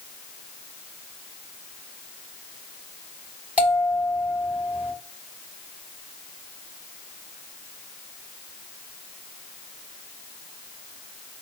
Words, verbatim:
(no speech)